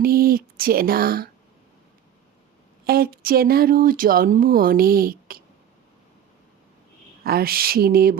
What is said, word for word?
অনেক চেনা, এক চেনারও জন্ম অনেক। আশ্বিনে